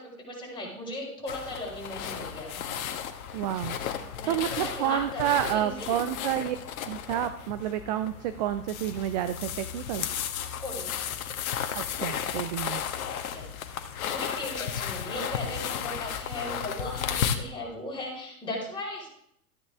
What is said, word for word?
Fifty percent hike मुझे थोड़ा-सा learning में शुरू हो गया था। वाह! तो मतलब कौन सा अ, कौन सा ये था मतलब अकाउंट से कौन से फ़ील्ड में जा रहे थे टेक्निकल? कोडिंग। अच्छा, कोडिंग में। यस। तो मुझे ये इंटरेस्टिंग लगी, ये पहले से बहुत अच्छा है, वो अमेज़िंग है, वो है दैट्स व्हाई